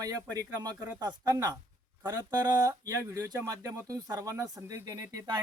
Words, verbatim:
मैया परिक्रमा करत असताना खरं तर या व्हिडिओच्या माध्यमातून सर्वांना संदेश देण्यात येत आहे